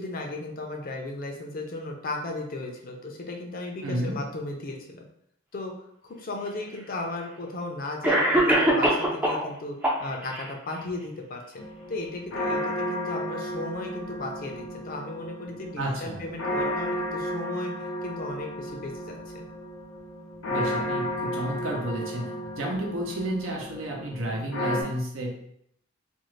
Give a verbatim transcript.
দিন আগে কিন্তু আমার ড্রাইভিং লাইসেন্সের জন্য টাকা দিতে হয়েছিল। তো সেটা কিন্তু আমি হু, বিকাশের হু। মাধ্যমে দিয়েছিলাম। তো খুব সহজেই কিন্তু আমার কোথাও না যেয়ে আপনি দেখবেন বাসা থেকেই কিন্তু আ টাকাটা পাঠিয়ে দিতে পারছেন। তো এটা কিন্তু এইটাতে কিন্তু আপনার সময় কিন্তু বাঁচিয়ে দিচ্ছে। তো আমি মনে করি যে ডিজিটাল আচ্ছা। পেমেন্ট হওয়ার কারণে কিন্তু সময় কিন্তু অনেক বেশি বেঁচে যাচ্ছে। বেশ আপনি খুব চমৎকার বলেছেন। যেমনটি বলছিলেন যে আসলে আপনি ড্রাইভিং লাইসেন্স এ